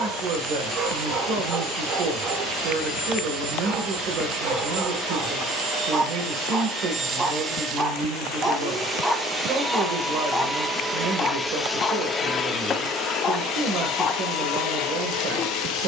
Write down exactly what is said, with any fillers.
Was that in the twelve minutes before, there had occurred a lamentable production of one of the students who had made the same statement in one of the Zoom meetings with the mother. Don't overdrive and make the end of yourself the first, in other words, but it's still not just sitting alone in one sentence.